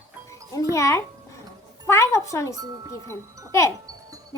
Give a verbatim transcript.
And here five options is given. Okay.